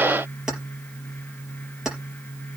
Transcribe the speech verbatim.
(no speech)